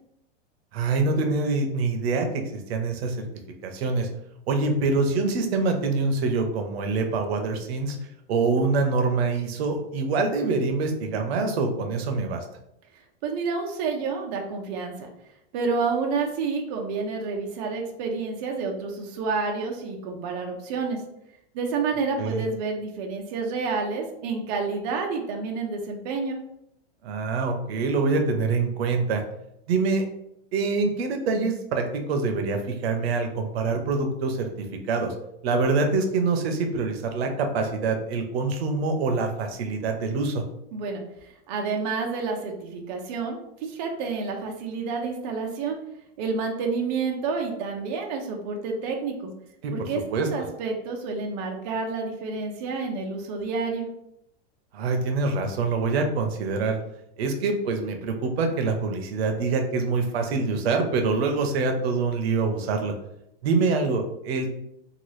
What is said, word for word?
Ay, no tenía ni ni idea que existían esas certificaciones. Oye, pero si un sistema tiene un sello como el EPA WaterSense o una norma ISO, ¿igual debería investigar más o con eso me basta? Pues mira, un sello da confianza, pero aún así conviene revisar experiencias de otros usuarios y comparar opciones. De esa manera puedes Okey. ver diferencias reales en calidad y también en desempeño. Ah, okey, lo voy a tener en cuenta. Dime, ¿en qué detalles prácticos debería fijarme al comparar productos certificados? La verdad es que no sé si priorizar la capacidad, el consumo o la facilidad del uso. Bueno, además de la certificación, fíjate en la facilidad de instalación, el mantenimiento y también el soporte técnico, Sí, por porque estos supuesto. aspectos suelen marcar la diferencia en el uso diario. Ay, tienes razón, lo voy a considerar. Es que, pues, me preocupa que la publicidad diga que es muy fácil de usar, pero luego sea todo un lío usarlo. Dime algo, ¿el